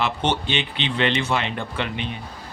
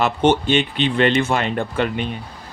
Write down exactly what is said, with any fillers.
आपको ए की value find up करनी है।